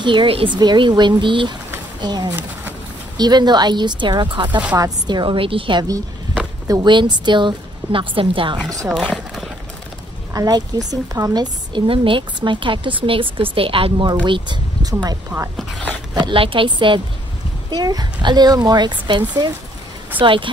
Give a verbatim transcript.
Here is very windy, and even though I use terracotta pots, they're already heavy, the wind still knocks them down. So I like using pumice in the mix, my cactus mix, because they add more weight to my pot. But like I said, they're a little more expensive, so I can